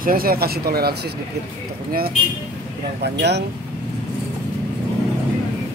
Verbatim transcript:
Saya saya kasih toleransi sedikit, takutnya kurang panjang.